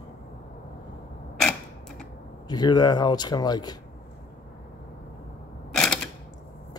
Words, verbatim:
You hear that? How it's kind of like